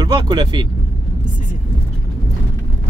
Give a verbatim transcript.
في الباك ولا فين؟ في السيزيام.